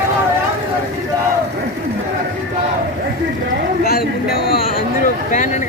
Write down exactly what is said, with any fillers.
ముందే అందరూ ఫ్యాన్